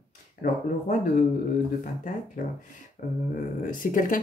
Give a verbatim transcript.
Alors, le roi de, de Pentacle, euh, c'est quelqu'un